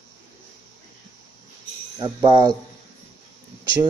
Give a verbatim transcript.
about June